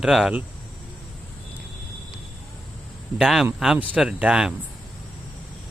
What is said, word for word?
என்றால் dam, ஆம்ஸ்டர் dam.